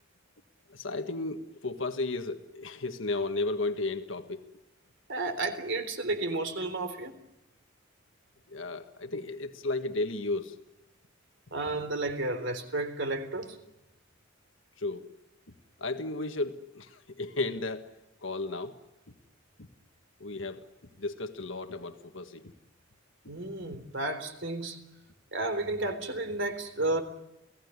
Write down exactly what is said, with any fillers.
So I think Pufasi is is never never going to end topic. Uh, I think it's like emotional mafia. Yeah, I think it's like a daily use. And the like uh, respect collectors. True. I think we should end the call now. We have discussed a lot about Pufasi. Hmm, that's things. Yeah, we can capture in next uh,